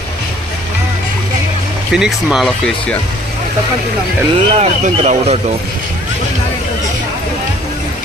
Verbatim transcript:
Phoenix mall of Asia. എല്ലായിടത്തും crowd കേട്ടോ.